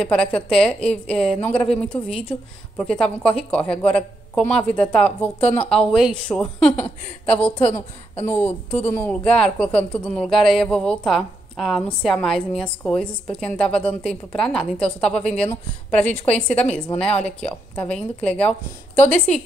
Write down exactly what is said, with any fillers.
Reparar que até é, não gravei muito vídeo, porque tava um corre-corre. Agora, como a vida tá voltando ao eixo, tá voltando no, tudo no lugar, colocando tudo no lugar, aí eu vou voltar a anunciar mais minhas coisas, porque não tava dando tempo pra nada. Então, eu só tava vendendo pra gente conhecida mesmo, né? Olha aqui, ó. Tá vendo que legal? Então, desse